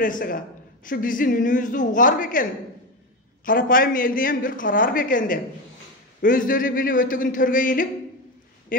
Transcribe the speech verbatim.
Şu bizim ünümüzde uğar beken, karapayım eldeyen bir karar beken de. Özleri bilip ötөгün törge elip,